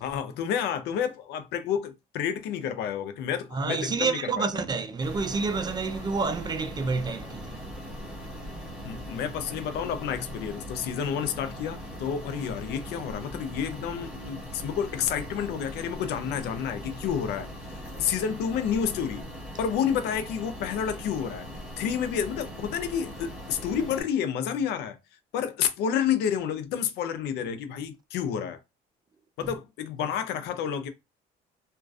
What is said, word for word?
हाँ, तुम्हें हाँ, तुम्हें प्रे- वो प्रेडिक्ट नहीं कर पाया होगा कि मैं तो हाँ मैं तो एकदम इसीलिए नहीं कर मेरे को पाया। पसंद आई, मेरे को इसीलिए पसंद आई क्योंकि वो अनप्रिडिक्टेबल टाइप की थी। म- मैं पर्सनली बताऊं ना अपना एक्सपीरियंस, तो सीजन वन स्टार्ट किया तो अरे यार ये क्या हो रहा है, मतलब ये एकदम मेरे को एक्साइटमेंट हो गया कि अरे मेरे को जानना है जानना है कि क्यों हो रहा है। सीजन टू में न्यू स्टोरी, पर वो नहीं बताया कि वो पहला वाला क्यों हो रहा है। थ्री में भी मतलब होता नहीं कि स्टोरी बढ़ रही है, मजा भी आ रहा है, पर स्पॉइलर नहीं दे रहे वो लोग, एकदम स्पॉइलर नहीं दे रहे कि भाई क्यों हो रहा है। मतलब एक बना के रखा था वो लोग कि